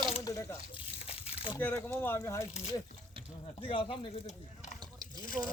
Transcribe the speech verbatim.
আমাদের টাকা ওকে এরকম আমি হাইছি রে দিগা সামনে কইতেছি